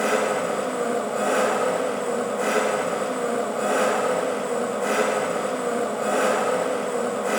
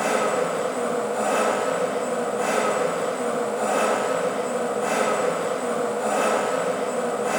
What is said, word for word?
(no speech)